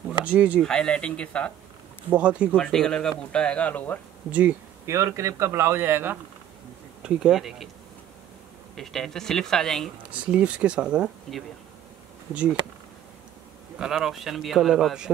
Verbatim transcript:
पूरा जी जी हाईलाइटिंग के साथ, बहुत ही खूबसूरत मल्टी कलर का बूटा आएगा ऑल ओवर जी। प्योर क्रेप का ब्लाउज आएगा, ठीक है। देखिए इस टाइप से स्लीव्स आ जाएंगे, स्लीव्स के साथ है जी भैया जी। कलर ऑप्शन भी है, कलर ऑप्शन